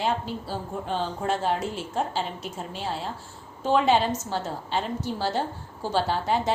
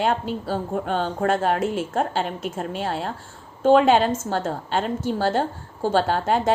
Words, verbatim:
अपनी घोड़ा गाड़ी लेकर एरम के घर में आया। टोल्ड एरम्स मदर, एरम की मदर को बताता है दैट